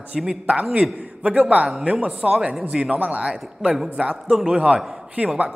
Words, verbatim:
chín mươi tám nghìn. Với các bạn, nếu mà so với những gì nó mang lại thì đây là mức giá tương đối hời khi mà các bạn